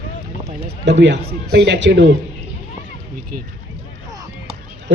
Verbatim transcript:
बघूया पहिला चेंडू विकेट